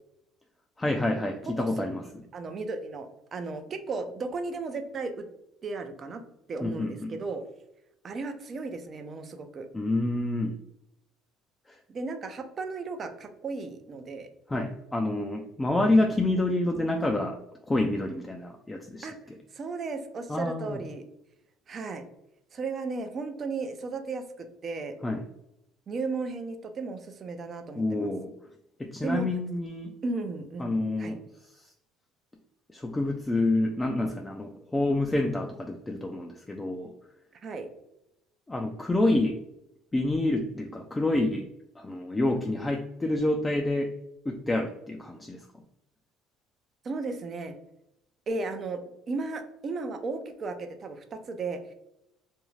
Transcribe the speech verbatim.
はいはいはい。聞いたことあります。あの緑の、あの結構どこにでも絶対売ってあるかなってうんう思うんですけんど、あれは強いですね、ものすごく。うん。うーん。で、なんか葉っぱの色がかっこいいので、はい。あの、周りが黄緑色で中が濃い緑みたいなやつであ、したっけ？そうです。おっしゃる通あり。はい。それがね、本当に育てやすくっあー、て、はい。入門編にとてもおすすめだなとお思ってます。お。え、ちでも、なみに、うんうあん、はの、い。植物、なんなんですかね、あの、ホームセンターとかで売ってると思うんですけど、はい。あの、黒いビニールっていうか、黒い、あの、容器に入ってる状態で売ってあるっていう感じですか？そうですね。えーあの、今、今は大きく分けて多分ふたつで、